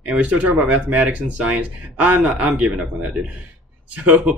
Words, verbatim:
And we're still talking about mathematics and science. I'm not, I'm giving up on that, dude. So